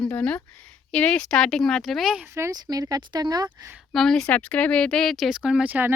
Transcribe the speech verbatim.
ఉంటాను. ఇదే స్టార్టింగ్ మాత్రమే ఫ్రెండ్స్. మీరు ఖచ్చితంగా మమ్మల్ని సబ్స్క్రైబ్ అయితే చేసుకోండి మా ఛానల్.